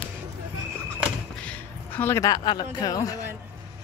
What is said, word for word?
Oh, look at that. That looked cool.